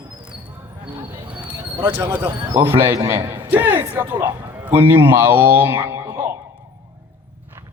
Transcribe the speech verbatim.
O fila ye jumɛn? Ko ni maa o maa